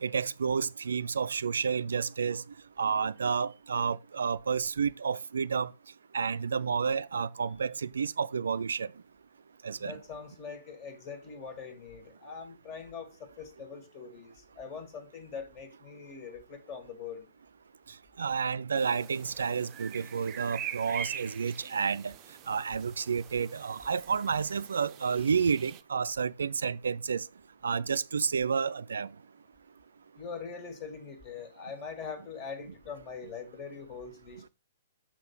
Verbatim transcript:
It explores themes of social injustice, uh, the uh, uh, pursuit of freedom, and the moral uh, complexities of revolution as well. That sounds like exactly what I need. I'm trying out surface level stories. I want something that makes me reflect on the world. Uh, and the writing style is beautiful. The prose is rich and uh, evocated. Uh, I found myself uh, uh, rereading uh, certain sentences uh, just to savor them. You are really selling it. Uh, I might have to add it on my library holds list.